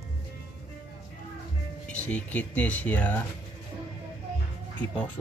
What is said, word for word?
Isikit ni siya, ipausok